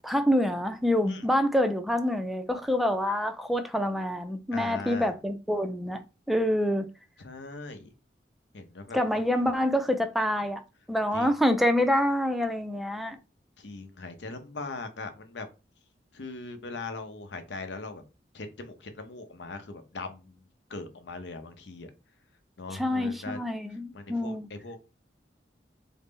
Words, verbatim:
ภาคเหนืออยู่อืมบ้านเกิดอยู่ภาคเหนือไงก็คือแบบว่าโคตรทรมานอ่แม่ที่แบบาเป็นคนนะเออใช่เห็นแล้วแบบกลับมาเยี่ยมบ้านก็คือจะตายอ่ะแบบว่าจริงหายใจไม่ได้อะไรเงี้ยจริงหายใจลำบากอ่ะมันแบบคือเวลาเราหายใจแล้วเราแบบเช็ดจมูกเช็ดน้ำมูกออกมาคือแบบดำเกิดออกมาเลยอ่ะบางทีอ่ะเนาะใช่เพราะฉะนั้นใช่น่ามันไออืมพวกไอพวก